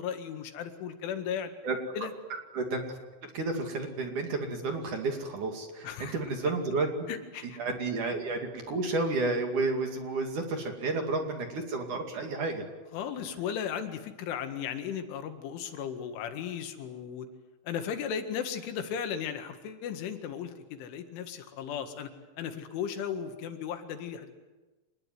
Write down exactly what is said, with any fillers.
رأيي ومش عارف إيه والكلام ده يعني، إلى ده أنت كده في الخل ب أنت بالنسبة لهم خلّفت خلاص، أنت بالنسبة لهم دلوقتي يعني يع يعني الكوشة ويا و والز والزفة شغالة برغم إنك لسه ما تعرفش أي حاجة. خالص ولا عندي فكرة عن يعني إيه نبقى رب أسرة و وعريس و أنا فجأة لقيت نفسي كده فعلًا يعني حرفيًا زي أنت ما قُلت كده، لقيت نفسي خلاص أنا أنا في الكوشة وفي جنبي واحدة دي